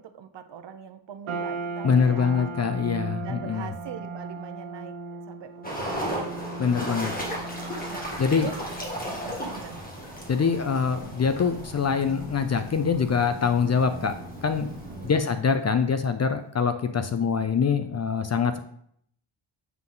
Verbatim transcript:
Untuk empat orang yang pemula itu tadi Bener ya, banget, Kak, iya, dan mhm. berhasil lima-limanya naik sampai puncak. Bener banget. Jadi jadi, eee, dia tuh selain ngajakin dia juga tanggung jawab, Kak. Kan dia sadar kan, dia sadar kalau kita semua ini, eee, sangat